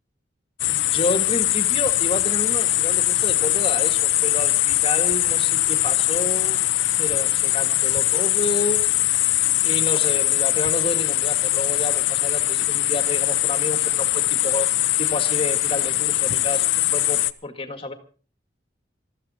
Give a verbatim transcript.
Yo en principio iba a tener unos grandes puntos de Córdoba a eso, pero al final no sé qué pasó, pero se canceló todo y no sé, al final no tuve ningún viaje. Luego ya me pasé antes un viaje, digamos, con amigos, pero no fue tipo, tipo así de final de curso ni nada, fue por, porque no sabes.